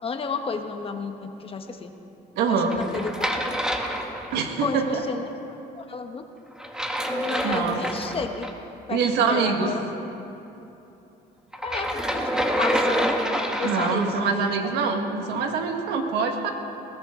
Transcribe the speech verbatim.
Ana é uma coisa, não dá muito, né? Que eu já esqueci. Aham. Uhum. Pois, você ela não. E eles são amigos? Não, não são mais amigos, não. Não são mais amigos, não. Pode, tá?